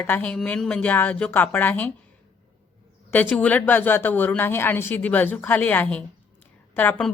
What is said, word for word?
आहे मेन म्हणजे हा जो कापड आहे त्याची उलट बाजू आता वरून आहे आणि सीधी बाजू खाली आहे। तर आपण